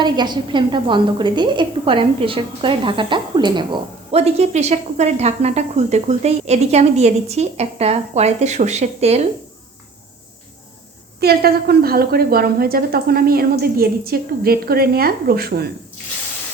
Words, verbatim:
গ্যাসের ফ্লেমটা বন্ধ করে দিয়ে একটু পরে আমি প্রেসার কুকারের ঢাকাটা খুলে নেব। ওদিকে প্রেসার কুকারের ঢাকনাটা খুলতে খুলতেই এদিকে আমি দিয়ে দিচ্ছি একটা কড়াইতে সর্ষের তেল। তেলটা যখন ভালো করে গরম হয়ে যাবে তখন আমি এর মধ্যে দিয়ে দিচ্ছি একটু গ্রেট করে নেওয়া রসুন।